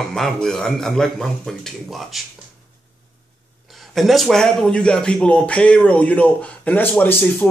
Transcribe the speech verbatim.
my will. I, I like my money team watch. And that's what happens when you got people on payroll, you know, and that's why they say